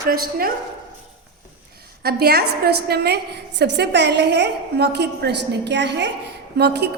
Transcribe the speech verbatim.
प्रश्न अभ्यास प्रश्न में सबसे पहले है मौखिक प्रश्न। क्या है? मौखिक